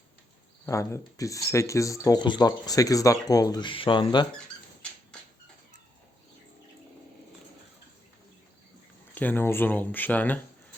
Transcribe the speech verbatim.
Yani bir sekiz dokuz dakika sekiz dakika oldu şu anda. Gene uzun olmuş yani.